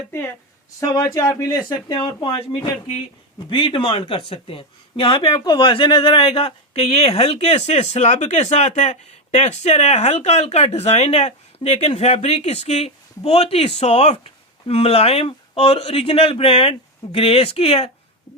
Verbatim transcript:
सकते हैं, सवा चार भी ले सकते हैं और पांच मीटर की भी डिमांड कर सकते हैं। यहाँ पे आपको वाज़े नजर आएगा कि ये हल्के से स्लब के साथ है, टेक्सचर है, हल्का हल्का डिजाइन है, लेकिन फैब्रिक इसकी बहुत ही सॉफ्ट, मुलायम और ओरिजिनल ब्रांड ग्रेस की है।